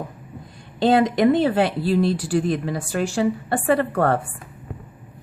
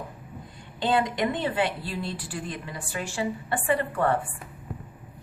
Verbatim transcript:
And in the event you need to do the administration, a set of gloves.